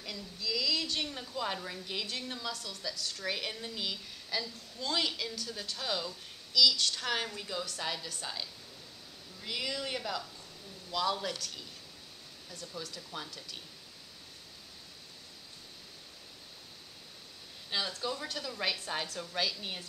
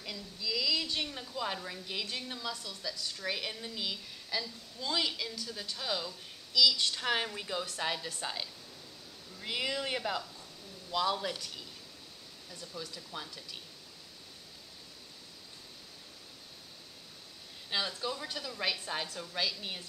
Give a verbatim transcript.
engaging the quad, we're engaging the muscles that straighten the knee and point into the toe each time we go side to side. Really about quality as opposed to quantity. Now let's go over to the right side. So right knee is